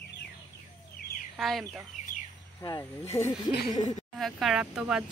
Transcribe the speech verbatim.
હા એમ તો હા ખરાબ તો વાત